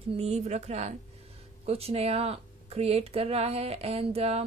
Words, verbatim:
नींव रख रहा है, कुछ नया क्रिएट कर रहा है। And uh,